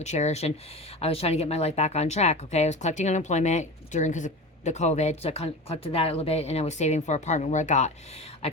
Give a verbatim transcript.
cherish, and I was trying to get my life back on track. Okay, I was collecting unemployment during because of the COVID, so I collected that a little bit, and I was saving for an apartment where I got. I